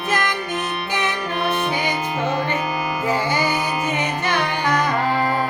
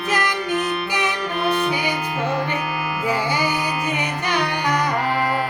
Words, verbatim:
জানি কেন সে ঝরে দেয় যে জ্বালা।